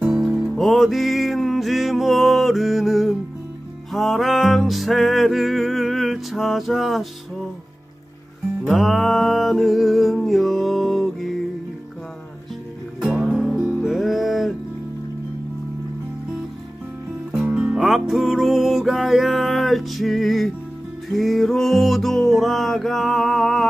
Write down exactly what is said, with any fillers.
어디인지 모르는 파랑새를 찾아서 나는 여기까지 왔네. 앞으로 가야 할지 뒤로 돌아가